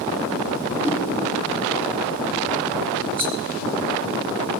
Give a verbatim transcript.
(no speech)